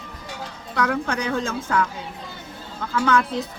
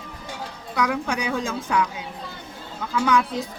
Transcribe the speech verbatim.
Parang pareho lang sa akin. Makamatis